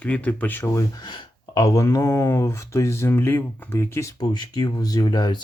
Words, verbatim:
квіти почали, а воно в той землі якісь паучки з'являються.